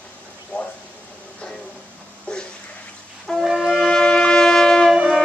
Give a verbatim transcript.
One, two, three.